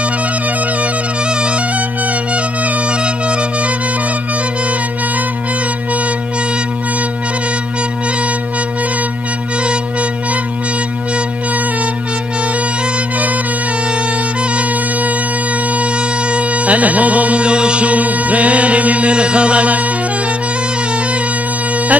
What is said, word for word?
الهضم لو شوف غيري من الخلق